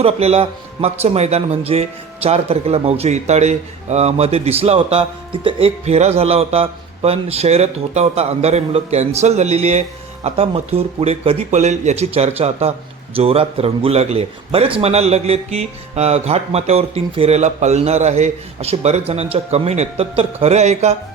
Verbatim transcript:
आपल्याला मागचं मैदान म्हणजे चार तारखेला मौजे इताडे मध्ये दिसला होता. तिथं एक फेरा झाला होता, पण शर्यत होता होता अंधारेमुळं कॅन्सल झालेली आहे. आता मथुर पुढे कधी पळेल याची चर्चा आता जोरात रंगू लागले. बरेच म्हणायला लागलेत की घाट माथ्यावर तीन फेऱ्याला पळणार आहे, असे बरेच जणांच्या कमेंट आहेत. तर खरं आहे का?